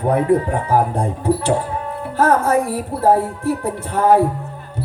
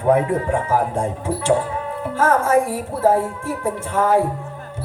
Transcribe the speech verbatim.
ไว้ด้วยประการใดพุทธจบห้ามให้ผู้ใดที่เป็นชาย